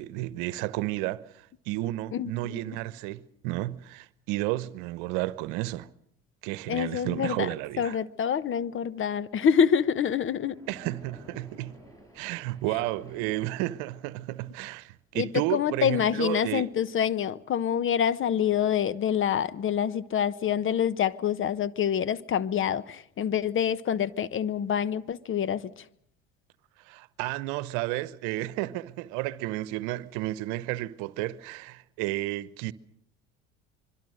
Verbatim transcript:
de, de esa comida y uno, no Ujú. llenarse, ¿no? Y dos, no engordar con eso. Qué genial, Eso es es lo mejor de verdad, la sobre vida. todo no engordar. Wow. ¿Y ¿Y tú tú, cómo por te ejemplo, imaginas en tu eh, sueño? ¿Cómo hubieras salido de, de la, de la situación de los yakuzas o que hubieras cambiado? En vez de esconderte en un baño, pues ¿qué hubieras hecho? ah, no, sabes, Eh, ahora que menciona, que mencioné Harry Potter, eh,